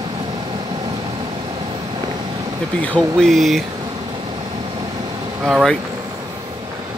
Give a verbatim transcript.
Hippie Hawaii. All right.